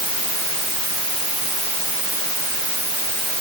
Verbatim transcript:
(no speech)